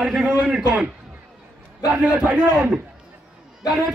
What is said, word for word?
The government call. That's the fight around.